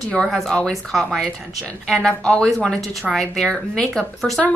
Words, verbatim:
Dior has always caught my attention, and I've always wanted to try their makeup. For some